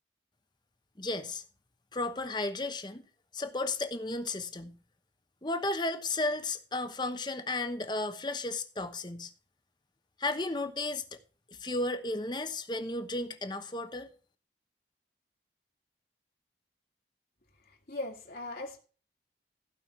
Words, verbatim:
Yes, proper hydration supports the immune system. Water helps cells uh, function and uh, flushes toxins. Have you noticed fewer illness when you drink enough water? Yes, uh, as